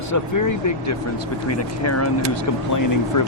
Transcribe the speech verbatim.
There's a very big difference between a Karen who's complaining for